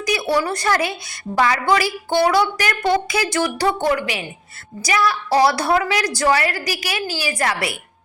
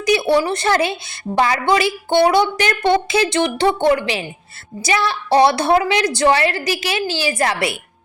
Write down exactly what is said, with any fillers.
অনুসারে বার্বরিক কৌরবদের পক্ষে যুদ্ধ করবেন, যা অধর্মের জয়ের দিকে নিয়ে যাবে।